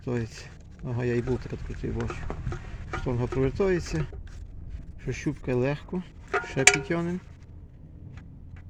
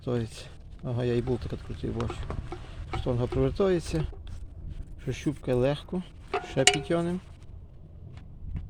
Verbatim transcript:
Ага, я і болтик відкрутив, бачу. Штанга провертається. Що щупка легко. Ще підтягнемо.